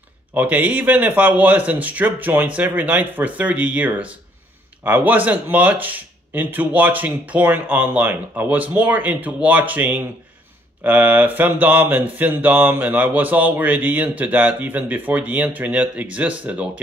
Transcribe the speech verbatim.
Okay, even if I was in strip joints every night for thirty years, I wasn't much into watching porn online. I was more into watching uh, femdom and findom, and I was already into that even before the internet existed, okay?